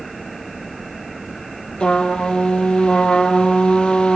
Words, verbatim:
(no speech)